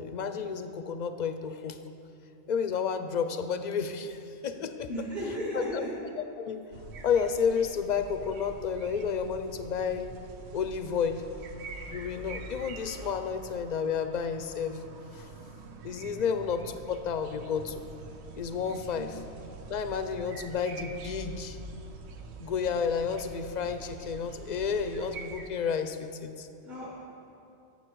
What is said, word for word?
Imagine using coconut oil to cook. Maybe it's our drop somebody maybe. All your savings to buy coconut oil or use all your money to buy olive oil. You will know. Even this small anointing oil that we are buying safe. This is not even up to quarter of a bottle. It's one five. Now imagine you want to buy the big Goya oil and you want to be frying chicken, you want to, eh, you want to be cooking rice with it.